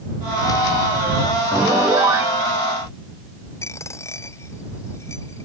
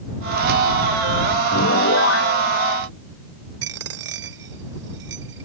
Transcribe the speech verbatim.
(no speech)